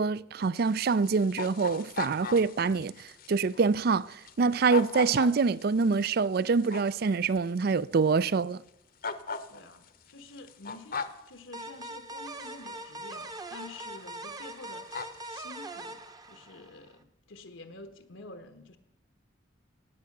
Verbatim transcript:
好像上镜之后反而会把你就是变胖，那他在上镜里都那么瘦，我真不知道现实生活中他有多瘦了。对啊，就是明星，就是虽然是光鲜亮丽的职业，但是背后的辛苦，就是就是也没有没有人就。